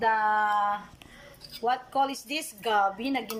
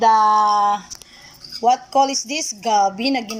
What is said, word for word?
the what call is this gabi na